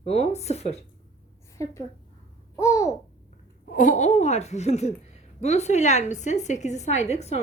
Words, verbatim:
O sıfır. Sıfır. O. O, o harfi mi? Bunu söyler misin? sekizi saydık. Sonra